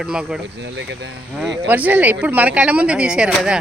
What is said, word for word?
Original ఇప్పుడు మన కళ్ళ ముందే తీశారు కదా.